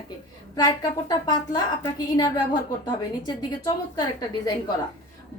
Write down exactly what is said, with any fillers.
Pride কাপড়টা পাতলা, আপনাকে ইনার ব্যবহার করতে হবে। নিচের দিকে চমৎকার একটা ডিজাইন করা,